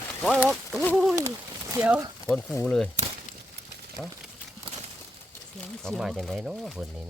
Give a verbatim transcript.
ร้อยออกโอ้ยเสียวคนฟูเลยเอ้าเขามาจากไหนเนาะเพิ่นนี่